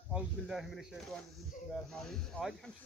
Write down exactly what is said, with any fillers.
औज़ुबिल्लाहि मिनश शैतानिर रजीम। आज हम